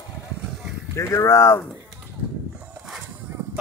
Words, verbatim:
Take it around.